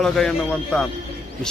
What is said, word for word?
ಒಳಗ ಎನ್ನುವಂಥ